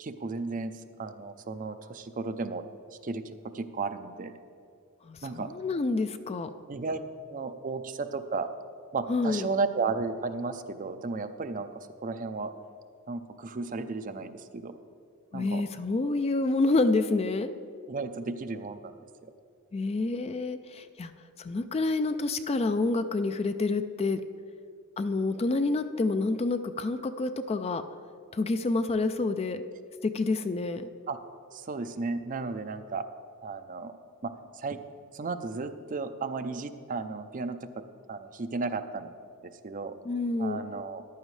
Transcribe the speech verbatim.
結構全然、すあの、その年頃でも弾ける曲が結構あるので、あ、そなんかうなんですか。意外の大きさとか、ま、多はい。少なりはあるありますけど、でもやっぱりなんかそこら辺は、なんか工夫されてるじゃないですけど、なんかええ、そういうものなんですね。意外とできるもんなんですよ。ええ、いや、そのくらいの年から音楽に触れてるって、あの、大人になってもなんとなく感覚とかが研ぎ澄まされそうで素敵ですね。あ、そうですね。なのでなんか、あの、ま、さいその後ずっとあまりいじあの、ピアノとか、あの、弾いてなかったんですけど、うあん。の